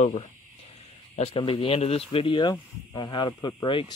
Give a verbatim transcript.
over. That's going to be the end of this video on how to put brakes